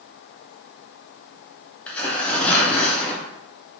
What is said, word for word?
(no speech)